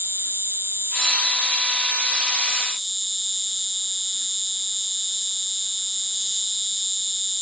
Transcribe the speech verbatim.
(no speech)